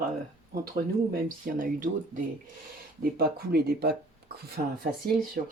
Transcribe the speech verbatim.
euh, entre nous, même s'il y en a eu d'autres, des, des pas cool et des pas enfin, faciles sur,